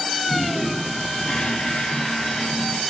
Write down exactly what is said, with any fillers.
(no speech)